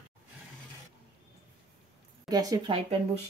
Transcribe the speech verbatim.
গ্যাসে fry pan বসিয়ে